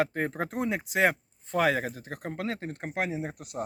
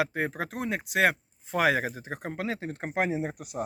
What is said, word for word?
Протруйник – це фаєри трьохкомпонентні від компанії Nertusa.